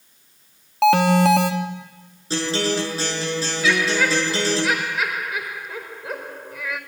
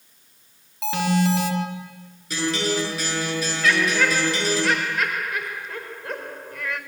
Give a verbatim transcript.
(no speech)